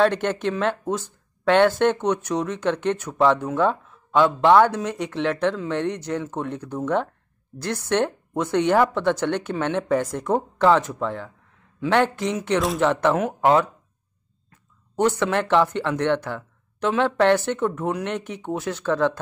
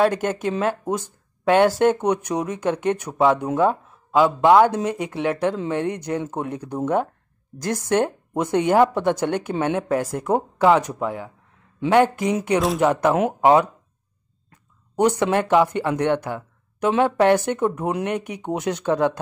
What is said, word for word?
Decide किया कि मैं उस पैसे को चोरी करके छुपा दूंगा और बाद में एक लेटर मैरी जेन को लिख दूंगा जिससे उसे यह पता चले कि मैंने पैसे को कहाँ छुपाया। मैं किंग के रूम जाता हूँ और उस समय काफ़ी अंधेरा था, तो मैं पैसे को ढूंढने की कोशिश कर रहा था।